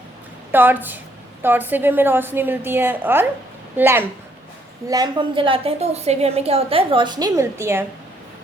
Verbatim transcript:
Torch, torch से भी हमें रोशनी मिलती है, और लैम्प, लैम्प हम जलाते हैं तो उससे भी हमें क्या होता है, रोशनी मिलती है।